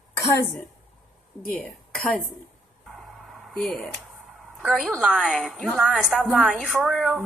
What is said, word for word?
Cousin. Yeah, cousin. Yeah. Girl, you lying. You lying. Stop lying. You for real?